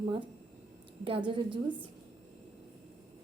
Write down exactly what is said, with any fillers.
আমার গাজরের জুস